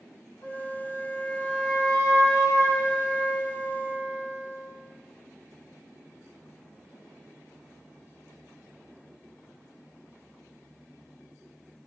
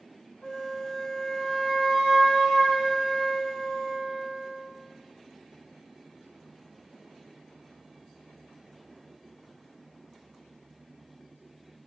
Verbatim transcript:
(no speech)